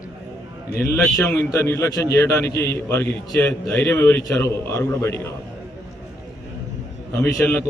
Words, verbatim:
నిర్లక్ష్యం ఇంత నిర్లక్ష్యం చేయడానికి వారికి ఇచ్చే ధైర్యం ఎవరిచ్చారో వారు కూడా బయటికి రావాలి. కమిషన్లకు